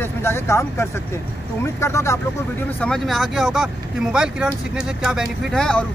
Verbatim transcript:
इसमें जाके काम कर सकते हैं। तो उम्मीद करता हूँ कि आप लोग को वीडियो में समझ में आ गया होगा कि मोबाइल किराना सीखने से क्या बेनिफिट है और